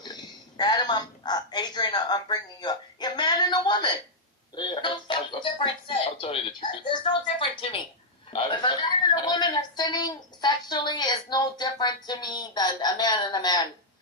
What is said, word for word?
Adam, I'm, uh, Adrian, I'm bringing you up. Yeah, man and a woman. Yeah, no I'll, I'll, difference. I'll tell you the truth. Uh, there's no different to me. I've, if a man and a woman are sinning sexually is no different to me than a man and a man.